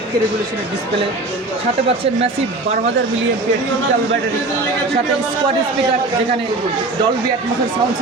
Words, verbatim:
রেজুলেশনের display, সাথে পাচ্ছেন massive বারো হাজার মিলি অ্যাম্পিয়ার টিপিক্যাল ব্যাটারি, সাথে স্কোয়াড স্পিকার যেখানে ডলবি অ্যাটমসের সাউন্ড